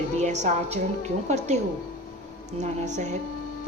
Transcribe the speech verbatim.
फिर भी ऐसा आचरण क्यों करते हो? नाना साहब